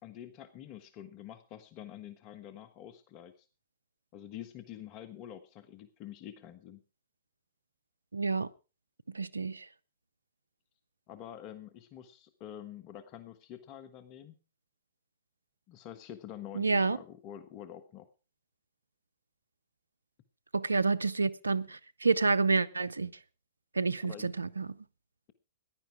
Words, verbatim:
an dem Tag Minusstunden gemacht, was du dann an den Tagen danach ausgleichst. Also dies mit diesem halben Urlaubstag ergibt für mich eh keinen Sinn. Ja, verstehe ich. Aber ähm, ich muss ähm, oder kann nur vier Tage dann nehmen. Das heißt, ich hätte dann neunzehn Ja, Tage Ur Urlaub noch. okay, also hattest du jetzt dann vier Tage mehr als ich, wenn ich Aber fünfzehn Tage habe.